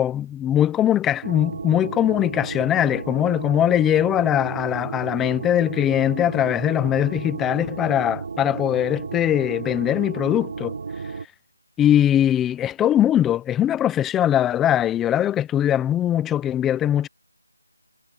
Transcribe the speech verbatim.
muy, comunica muy comunicacionales. ¿Cómo, cómo le llego a la, a la, a la mente del cliente a través de los medios digitales para, para poder este, vender mi producto? Y es todo un mundo, es una profesión, la verdad, y yo la veo que estudia mucho, que invierte mucho